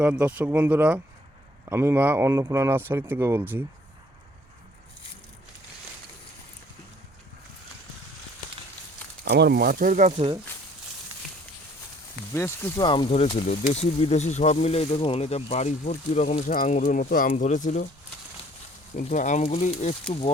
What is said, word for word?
দর্শক বন্ধুরা, আমি মা অন্নপূর্ণা নার্সারি থেকে বলছি। আমার মাঠের কাছে বেশ কিছু আম ধরেছিল, দেশি বিদেশি সব মিলে। দেখুন এটা বাড়ি ভোর কীরকম সে আঙুরের মতো আম ধরেছিল, কিন্তু আমগুলি একটু বড়